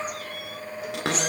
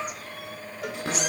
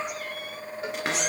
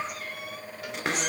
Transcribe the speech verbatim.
(no speech)